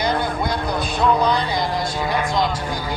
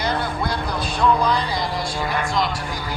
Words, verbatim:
With the shoreline, and as he heads off to the